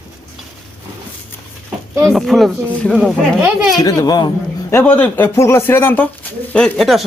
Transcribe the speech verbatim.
ফুলগুলো ছিঁড়ে দেবো। ফুলগুলো ছিঁড়ে দেন তো, এটা